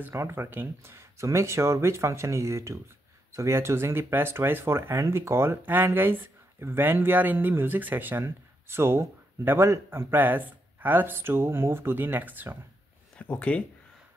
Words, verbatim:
is not working. So make sure which function is you choose. So we are choosing the press twice for end the call. And guys, when we are in the music section, so double press helps to move to the next song. Okay,